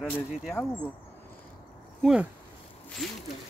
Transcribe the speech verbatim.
Ada di sini Hugo. Wah.